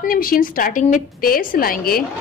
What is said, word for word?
अपनी machine starting में तेज चलाएंगे